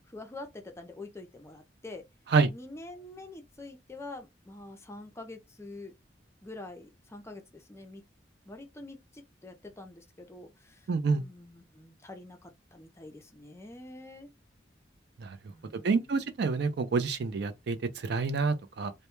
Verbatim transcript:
ふわふわって言ってたんで置いといてもらって、はい。にねんめについては、まあ、さんかげつぐらい、さんかげつですね、み割とみっちっとやってたんですけど、うんうん。うーん、足りなかったみたいですね。なるほど。勉強自体はね、こうご自身でやっていて辛いなとか、